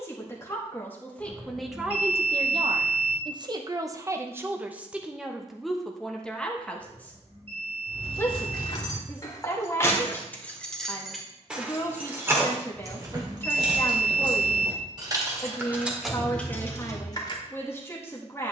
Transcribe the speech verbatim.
crazy what the cop girls will think when they drive into their yard and see a girl's head and shoulders sticking out of the roof of one of their outhouses. Listen, is that a wagon? Either. The girls use Spencer Vale or turns down the four-way lane. A green, solitary highway where the strips of grass